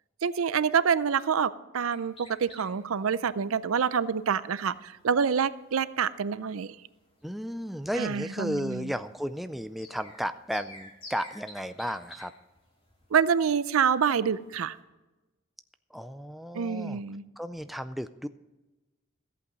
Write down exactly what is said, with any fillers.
จริง ๆ อันนี้ก็เป็นเวลาเขาออกตามปกติของ ของบริษัทเหมือนกัน แต่ว่าเราทำเป็นกะน่ะค่ะ เราก็เลยแลก แลกกะกันได้ อืม แล้ใชว่ อย่างงี้ คปรืะมาณนั้น อย่างของคุณนี่มี มีทำกะเป็นกะยังไงบ้างอะครับ? มันจะมีเช้า บ่าย ดึกค่ะ อ๋อ อืม ก็มีทำดึก ดุ